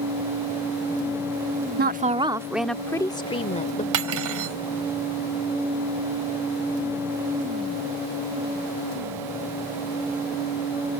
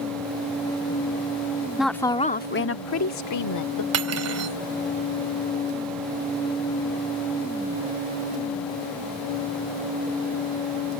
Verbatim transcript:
Not far off ran a pretty streamlet.